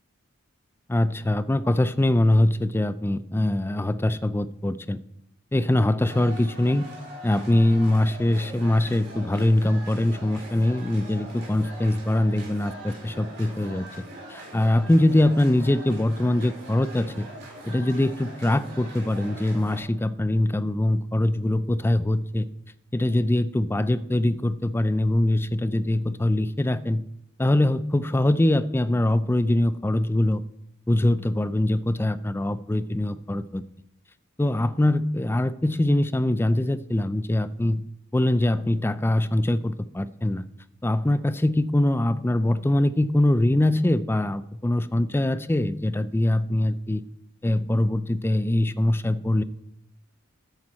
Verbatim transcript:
আচ্ছা, আপনার কথা শুনেই মনে হচ্ছে যে আপনি অ্যা হতাশা বোধ করছেন। তো এখানে হতাশ হওয়ার কিছু নেই। অ্যা আপনি মাসে সে মাসে একটু ভালো ইনকাম করেন, সমস্যা নেই। নিজের একটু কনফিডেন্স বাড়ান, দেখবেন আস্তে, আস্তে সব ঠিক হয়ে যাচ্ছে। আর আপনি যদি আপনার নিজের যে বর্তমান যে খরচ আছে, এটা যদি একটু ট্র্যাক করতে পারেন যে মাসিক আপনার ইনকাম এবং খরচগুলো কোথায় হচ্ছে, এটা যদি একটু বাজেট তৈরি করতে পারেন এবং এ সেটা যদি কোথাও লিখে রাখেন, তাহলে হ খুব সহজেই আপনি আপনার অপ্রয়োজনীয় খরচগুলো বুঝে উঠতে পারবেন যে কোথায় আপনার অপ্রয়োজনীয় খরচ হচ্ছে। তো আপনার এ আরেক কিছু জিনিস আমি জানতে চাচ্ছিলাম যে আপনি বললেন যে আপনি টাকা সঞ্চয় করতে পারছেন না। তো আপনার কাছে কি কোনো আপনার বর্তমানে কি কোনো ঋণ আছে বা কোনো সঞ্চয় আছে যেটা দিয়ে আপনি আরকি এ পরবর্তীতে এই সমস্যায় পড়লে